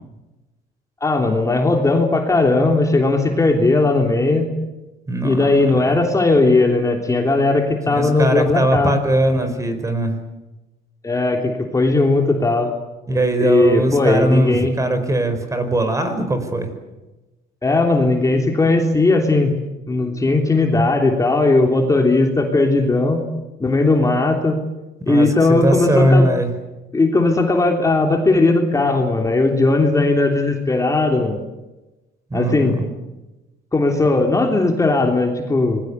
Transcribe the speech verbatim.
Ah, mano, nós rodamos pra caramba, chegamos a se perder lá no meio. E daí não era Nossa. só eu e ele, né? Tinha galera que Tinha tava os no caras que tava BlaBlaCar, pagando a fita, né? é, que, que foi junto e tal. E aí E, os pô, e caras não ninguém. ficaram, que, ficaram bolados? Qual foi? É, mano, ninguém se conhecia, assim, não tinha intimidade e tal. E o motorista perdidão, no meio do mato. E Nossa, que então começou a, situação, hein, acabar, velho? e começou a acabar a bateria do carro, mano. Aí o Jones ainda desesperado, mano. Assim, Não. começou, não desesperado, mas tipo.